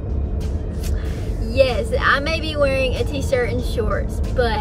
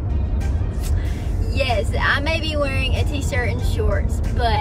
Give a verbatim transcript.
Yes, I may be wearing a t-shirt and shorts, but